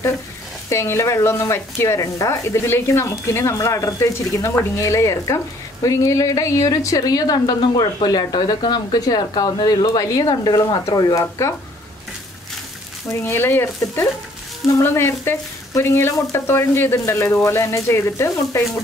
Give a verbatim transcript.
തേങ്ങയിലെ വെള്ളമൊന്നും വറ്റി വരണ്ട. ഇതിലേക്ക് നമുക്കിനി നമ്മൾ അടർത്തി വെച്ചിരിക്കുന്ന മുരിങ്ങയില ചേർക്കാം. മുരിങ്ങയിലയുടെ ഈ ഒരു ചെറിയ തണ്ടൊന്നും കുഴപ്പമില്ല കേട്ടോ, ഇതൊക്കെ നമുക്ക് ചേർക്കാവുന്നതേ ഉള്ളൂ. വലിയ തണ്ടുകൾ മാത്രം ഒഴിവാക്കാം. മുരിങ്ങയില ചേർത്തിട്ട് നമ്മൾ നേരത്തെ മുരിങ്ങയില മുട്ടത്തോരൻ ചെയ്തിട്ടുണ്ടല്ലോ, ഇതുപോലെ തന്നെ ചെയ്തിട്ട് മുട്ടയും